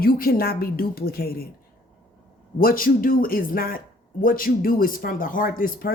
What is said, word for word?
You cannot be duplicated. What you do is not, what you do is from the heart. This person